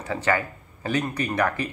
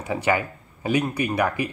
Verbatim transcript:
thận cháy, linh kình đả kỵ